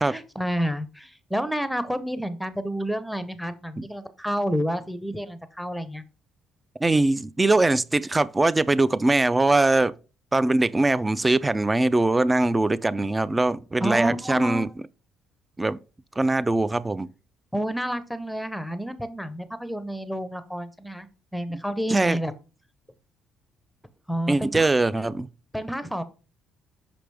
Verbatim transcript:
ใช่ค่ะแล้วในอนาคตมีแผนการจะดูเรื่องอะไรไหมคะหนังที่กำลังจะเข้าหรือว่าซีรีส์ที่กำลังจะเข้าอะไรเงี้ยไอ้ดิโลแอนด์สติทครับว่าจะไปดูกับแม่เพราะว่าตอนเป็นเด็กแม่ผมซื้อแผ่นไว้ให้ดูก็นั่งดูด้วยกันนี่ครับแล้วเป็นอ๋ไลฟ์แอคชั่นอแบบก็น่าดูครับผมโอ้ยน่ารักจังเลยอะค่ะอันนี้มันเป็นหนังในภาพยนตร์ในโรงละครใช่ไหมคะในในเข้าที่ใช่ในแบบอ๋อเมเป็นภาคเจอร์ครับเป็นภาคสอง